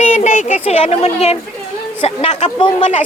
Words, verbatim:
Hindi kasi ano man yan, nakapong man na